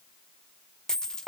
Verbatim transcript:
(no speech)